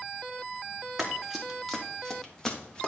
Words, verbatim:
(no speech)